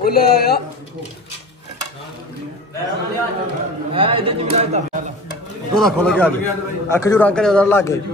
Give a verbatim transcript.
Ula ya. Eh, इधर जी मिला था। दो रखो लगे आगे। आँखें जो रंग करे उधर लाके।